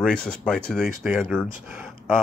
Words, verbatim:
racist by today's standards.